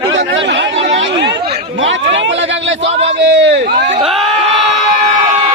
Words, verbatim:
মাছ কাপড় লাগালে সব হবে।